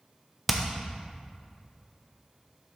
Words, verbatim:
(no speech)